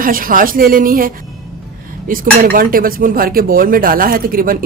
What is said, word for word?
हशहाश ले लेनी है। इसको मैंने वन टेबलस्पून भर के बाउल में डाला है। तकरीबन